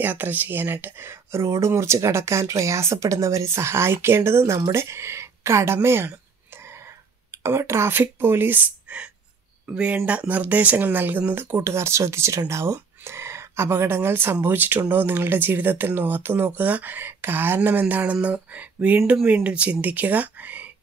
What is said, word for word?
യാത്ര ചെയ്യാനായിട്ട്. റോഡ് മുറിച്ച് കടക്കാൻ പ്രയാസപ്പെടുന്നവരെ സഹായിക്കേണ്ടത് നമ്മുടെ കടമയാണ്. അപ്പോൾ ട്രാഫിക് പോലീസ് വേണ്ട നിർദ്ദേശങ്ങൾ നൽകുന്നത് കൂട്ടുകാർ ശ്രദ്ധിച്ചിട്ടുണ്ടാവും. അപകടങ്ങൾ സംഭവിച്ചിട്ടുണ്ടോ നിങ്ങളുടെ ജീവിതത്തിൽ എന്ന് ഓർത്തു നോക്കുക. കാരണം എന്താണെന്ന് വീണ്ടും വീണ്ടും ചിന്തിക്കുക.